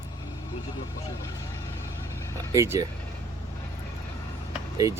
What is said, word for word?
এই যে এই